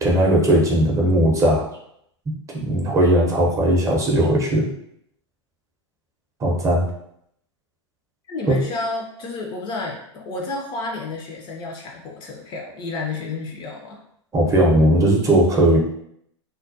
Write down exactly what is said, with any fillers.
填那个最近的木栅，回来超快，一小时就回去了，好赞。那你们需要，就是我不知道，我知道花莲的学生要抢火车票，宜兰的学生需要吗？哦，不用，我们就是坐客运。